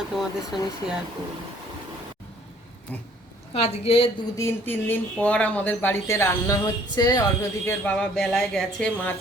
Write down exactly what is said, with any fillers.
তোমাদের সঙ্গে শেয়ার করব। আজকে দুদিন তিন দিন পর আমাদের বাড়িতে রান্না হচ্ছে। অর্ঘ্যদীপের বাবা বেলায় গেছে মাছ